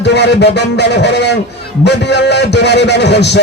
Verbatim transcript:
তোমারে বদন দান করলাম বডি আল্লাহ তোমারে দান করছে